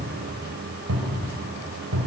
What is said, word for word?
(no speech)